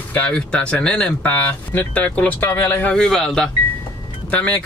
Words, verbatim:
yhtään sen enempää. Nyt tää kuulostaa vielä ihan hyvältä. Tää meidän